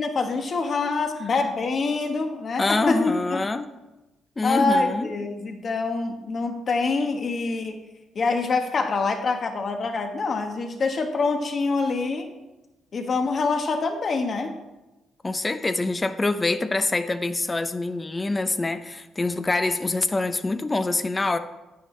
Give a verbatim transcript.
fazendo churrasco, bebendo, né? Aham. Ai, Uhum. Deus, então não tem e, e a gente vai ficar para lá e para cá, para lá e para cá. Não, a gente deixa prontinho ali e vamos relaxar também, né? Com certeza, a gente aproveita para sair também só as meninas, né? Tem uns lugares, uns restaurantes muito bons assim na hora.